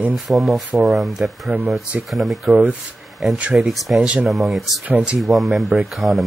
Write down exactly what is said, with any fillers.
informal forum that promotes economic growth and trade expansion among its twenty-one member economies.